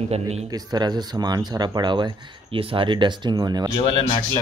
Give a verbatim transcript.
करनी है। किस तरह से सामान सारा पड़ा हुआ है, ये सारी डस्टिंग होने वाली। ये वाला नट